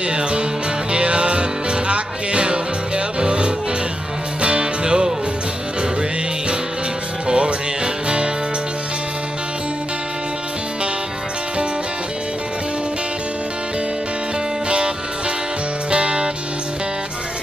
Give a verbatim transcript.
Yeah, I can't ever win. No, the rain keeps pouring.